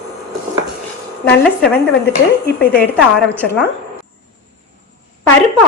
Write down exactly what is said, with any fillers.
நல்லா செவந்து வந்துட்டு இப்போ இதை எடுத்து ஆற வச்சிடலாம். பருப்பு